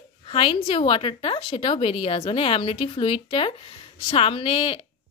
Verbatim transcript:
hind যে ওয়াটারটা সেটাও বেরিয়ে আসবে, মানে অ্যামনিটি ফ্লুইডটার সামনে